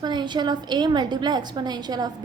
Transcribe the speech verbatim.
exponential of a multiply exponential of b